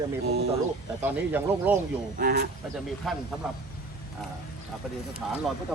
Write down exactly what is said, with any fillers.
จะมีพระพุทธรูปแต่ตอนนี้ยังโล่งๆอยู่ก็จะมีแท่นสำหรับประดิษฐานรอยพุทธ